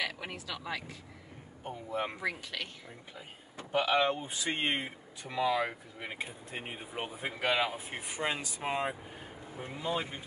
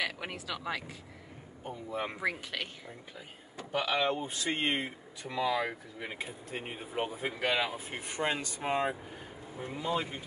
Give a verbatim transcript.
it when he's not like all um, wrinkly. Wrinkly. But uh, we'll see you tomorrow because we're going to continue the vlog. I think we're going out with a few friends tomorrow. We might be